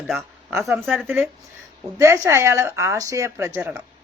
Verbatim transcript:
എന്താ ആ സംസാരത്തില് ഉദ്ദേശം അയാളെ ആശയ പ്രചരണം